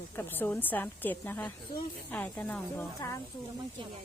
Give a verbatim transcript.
กับศูนย์สามเจ็ดนะคะอายก็น้องบอก